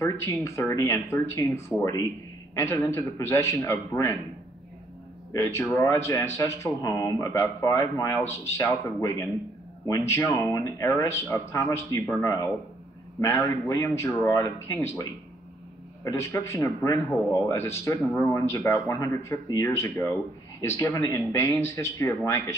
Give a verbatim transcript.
thirteen thirty and thirteen forty, entered into the possession of Bryn, uh, Gerard's ancestral home about five miles south of Wigan, when Joan, heiress of Thomas de Bernal, married William Gerard of Kingsley. A description of Bryn Hall, as it stood in ruins about one hundred fifty years ago, is given in Bain's History of Lancashire.